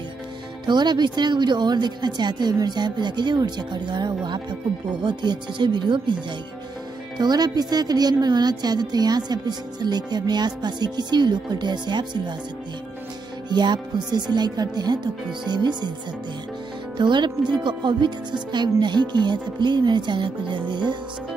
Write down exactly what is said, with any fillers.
तो अगर आप इस तरह का वीडियो और देखना चाहते हो मेरे चैनल पर जाके जरूर चेकआउट करना, वहाँ पे आपको बहुत ही अच्छे अच्छे वीडियो मिल जाएगी। तो अगर आप इस तरह का डिजाइन बनवाना चाहते हो तो यहाँ से आप स्क्रीनशॉट लेके अपने आसपास के किसी भी लोकल टेलर से आप सिलवा सकते हैं, या आप खुद से सिलाई करते हैं तो खुद से भी सिल सकते हैं। तो अगर आप चैनल को अभी तक सब्सक्राइब नहीं किए हैं तो प्लीज मेरे चैनल को जल्दी से